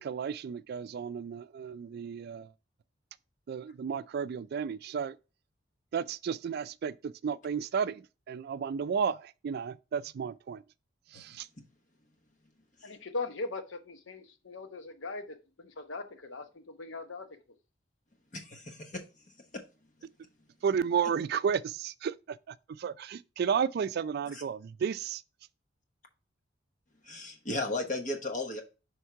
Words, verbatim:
collation that goes on and the and the, uh, the the microbial damage. So that's just an aspect that's not being studied, and I wonder why. You know, that's my point. And if you don't hear about certain things, you know, there's a guy that brings out the article. Ask him to bring out the article. Put in more requests. For, can I please have an article on this? Yeah, like I get to all the